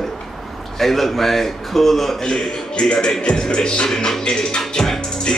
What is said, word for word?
Hey, look, man, cool up. And we got that gas with that shit in the edit.